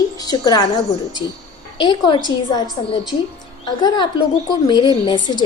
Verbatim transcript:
शुक्राना गुरुजी। एक और चीज़ आज संगत जी, अगर आप लोगों को मेरे मैसेज